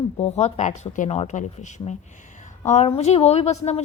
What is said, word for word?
बहुत फैट्स होते हैं नॉर्थ वाली फ़िश में, और मुझे वो भी पसंद है।